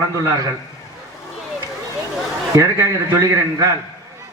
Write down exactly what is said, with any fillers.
வளர்ந்துள்ளார்கள். எதற்காக இதை சொல்கிறேன் என்றால்,